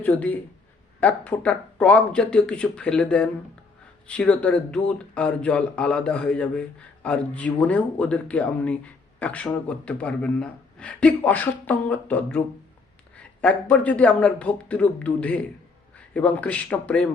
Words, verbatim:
যদি এক ফোঁটা টক জাতীয় কিছু ফেলে দেন, চিরতরে দুধ আর জল আলাদা হয়ে যাবে, আর জীবনেও ওদেরকে আপনি একসঙ্গে করতে পারবেন না। ঠিক অসত্যাঙ্গ তদ্রূপ। একবার যদি আপনার ভক্তিরূপ দুধে এবং কৃষ্ণ প্রেম